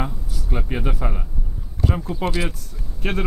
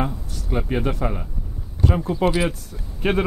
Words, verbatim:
w sklepie Defele. Przemku, powiedz, kiedy